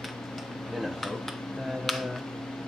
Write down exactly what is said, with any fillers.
هنا اهو.